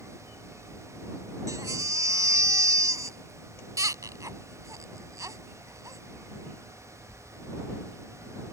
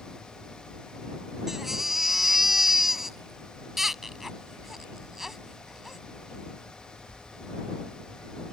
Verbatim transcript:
(no speech)